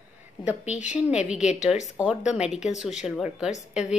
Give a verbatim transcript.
The patient navigators or the medical social workers